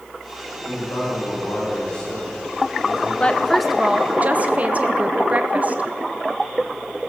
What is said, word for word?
But first of all, just fancy the group at breakfast.